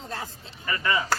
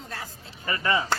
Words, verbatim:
கரெக்டா?